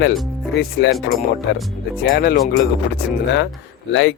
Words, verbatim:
Channel Chris land promoter. இந்த channel உங்களுக்கு பிடிச்சிருந்துன்னா like